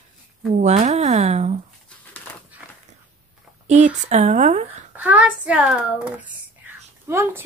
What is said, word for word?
Wow. It's a horse. One, two.